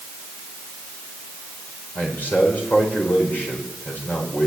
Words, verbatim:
I am satisfied your ladyship has not waited